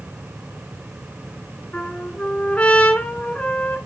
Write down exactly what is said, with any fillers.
(no speech)